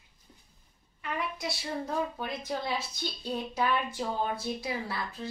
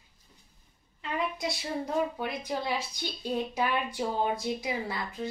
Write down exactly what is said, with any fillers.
আর একটা সুন্দর পরে চলে আসছি, এটার জর্জেটের ম্যাট্রেস